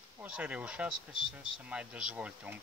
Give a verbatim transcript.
o să reușească să se mai dezvolte un